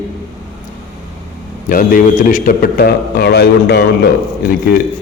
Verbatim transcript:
ഞാൻ ദൈവത്തിന് ഇഷ്ടപ്പെട്ട ആളായതുകൊണ്ടാണല്ലോ എനിക്ക്